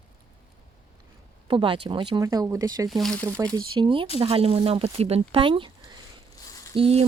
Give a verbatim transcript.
Побачимо, чи можливо буде щось з нього зробити, чи ні. В загальному нам потрібен пень. І